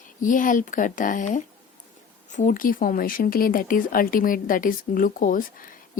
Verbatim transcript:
ये हेल्प करता है फूड की फॉर्मेशन के लिए, that is ultimate that is glucose.